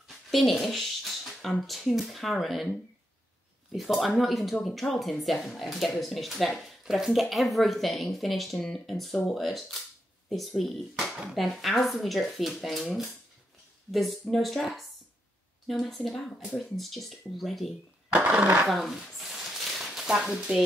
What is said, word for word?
finished and to Karen before, I'm not even talking trial tins, definitely, I can get those finished today, but I can get everything finished and, and sorted this week. Then as we drip feed things, there's no stress, no messing about. Everything's just ready in advance. That would be